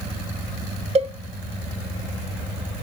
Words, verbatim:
(no speech)